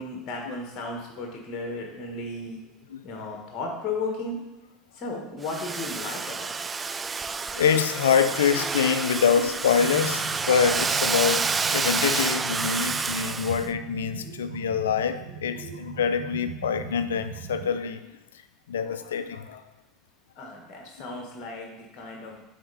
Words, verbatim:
That one sounds particularly, you know, thought-provoking. So, what did you like about it? It's hard to explain without spoilers, but it's about identity, belief in what it means to be alive. It's incredibly poignant and subtly devastating. Uh, that sounds like the kind of